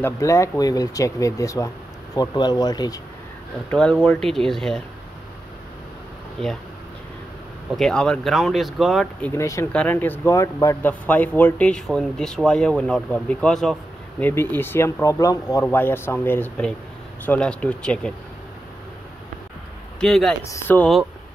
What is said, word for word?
The black we will check with this one for twelve voltage. uh, twelve voltage is here. Yeah, okay, our ground is got, ignition current is got, but the five voltage for this wire will not got because of maybe E C M problem or wire somewhere is break. So let's do check it. Okay guys, so